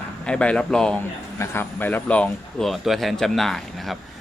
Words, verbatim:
ให้ใบรับรองนะครับใบรับรองตัวตัวแทนจำหน่ายนะครับ